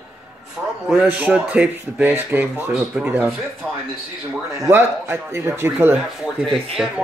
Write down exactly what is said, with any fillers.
We're gonna show tapes the base game, so we'll break it down. What? I think what you call it.